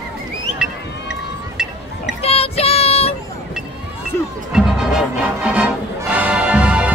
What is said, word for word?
Let's go, Joe! Super.